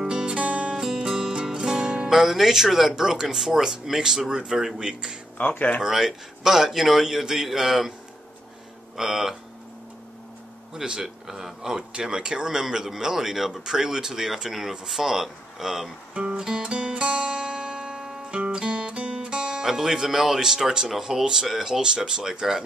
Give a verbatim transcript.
Now, the nature of that broken fourth makes the root very weak. Okay. All right, but you know, you, the um, uh, what is it? Uh, oh, damn! I can't remember the melody now. But "Prelude to the Afternoon of a Faun." Um, I believe the melody starts in a whole whole steps like that.